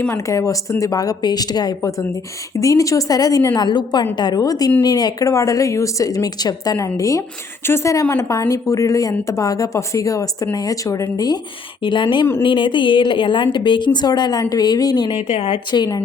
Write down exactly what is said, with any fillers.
మనకి వస్తుంది, బాగా పేస్ట్గా అయిపోతుంది. దీన్ని చూసారా, దీన్ని నల్లుప్పు అంటారు. దీన్ని నేను ఎక్కడ వాడాలో యూస్ మీకు చెప్తానండి. చూసారా మన పానీపూరీలు ఎంత బాగా పఫీగా వస్తున్నాయో చూడండి. ఇలానే నేనైతే ఏ ఎలాంటి బేకింగ్ సోడా లాంటివి ఏవి నేనైతే యాడ్ చేయనండి.